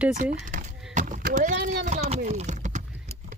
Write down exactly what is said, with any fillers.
উঠেছে, পড়ে যায়নি যেন লাভ মেরে।